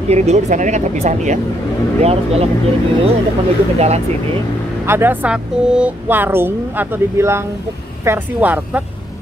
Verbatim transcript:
Kiri dulu, di sana ini kan terpisah nih ya. Dia harus belok ke kiri dulu untuk menuju ke jalan sini. Ada satu warung atau dibilang versi warteg